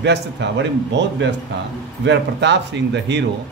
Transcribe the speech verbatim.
व्यस्त था, बड़ी बहुत व्यस्त था। वीर प्रताप सिंह द हीरो